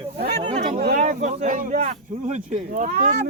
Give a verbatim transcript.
শুরু হয়েছে।